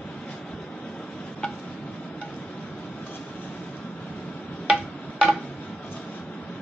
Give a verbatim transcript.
(no speech)